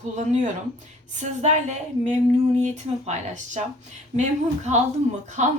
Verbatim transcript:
kullanıyorum. Sizlerle memnuniyetimi paylaşacağım. Memnun kaldım mı, kalmadım